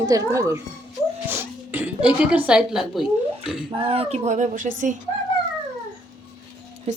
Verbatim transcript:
কিন্তু এরকমই বসবো, এই কেকের সাইড লাগবেই। মা কি ভয় ভয় বসেছি।